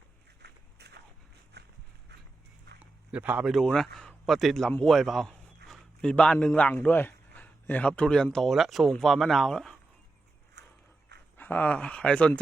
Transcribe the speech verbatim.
เดี๋ยวพาไปดูนะว่าติดลำห้วยเปล่ามีบ้านหนึ่งหลังด้วยนี่ครับทุเรียนโตแล้วสูงฟ้ามะนาวแล้วถ้าใครสนใจ